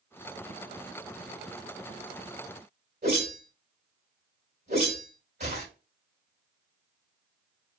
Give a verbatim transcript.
(no speech)